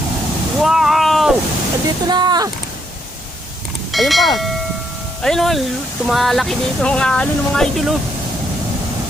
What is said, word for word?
Wow! Andito na! Ayun pa! Ayun o, tumalaki dito mga ano ng mga idol o.